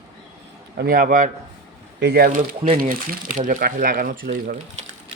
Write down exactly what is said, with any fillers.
আমি আবার এই জায়গাগুলো খুলে নিয়েছি, এসব যে কাঠে লাগানো ছিল এইভাবে।